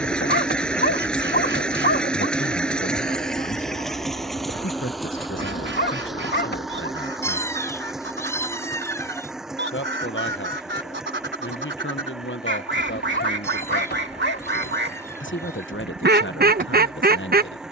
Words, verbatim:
That's what I have to do. And he turned and went off without saying goodbye. See why the dread of the chattering tongue was an envy.